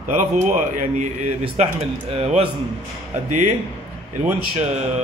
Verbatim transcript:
تعرفوا هو يعني بيستحمل وزن قد ايه الونش